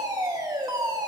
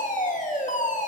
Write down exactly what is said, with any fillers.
(no speech)